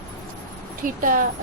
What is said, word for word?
theta